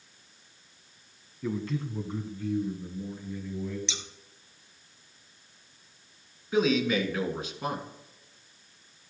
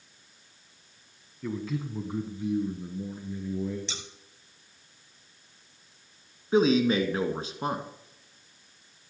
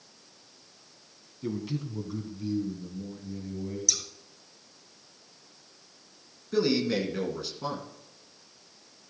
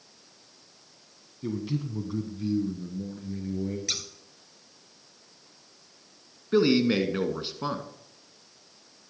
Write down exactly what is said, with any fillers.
It would give him a good view in the morning anyway. Billy made no response.